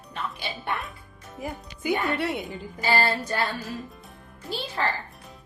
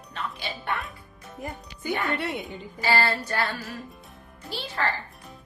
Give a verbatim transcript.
knock it back. Yeah. See, yeah. You're doing it. You're deflating. And um, knead her.